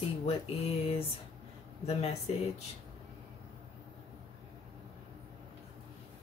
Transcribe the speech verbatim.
see what is the message.